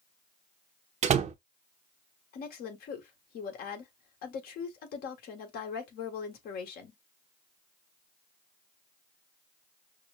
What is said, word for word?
An excellent proof, he would add, of the truth of the doctrine of direct verbal inspiration.